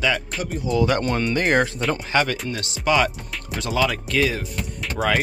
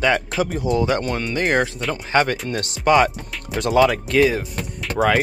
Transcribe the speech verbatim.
that cubby hole, that one there, since I don't have it in this spot, there's a lot of give, right?